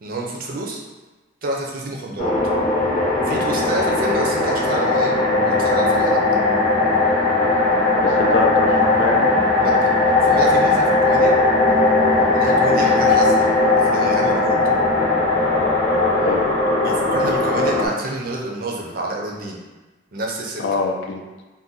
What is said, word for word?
نهار تفوت فلوس ترى الفلوس دي مخدرات. في تويستات في الفيلم بس ما كانتش فعلا قريب نتفرج على الفيلم ده. بس انت عندك فاهم لا في لازم مثلا في الكوميديا ان الكوميديا حاجه حزينه الكوميديا حاجه مفروض بيفكرني بالكوميديا بتاعت فيلم الناظر الناظر بتاع علاء ولي الدين نفس السكه. اه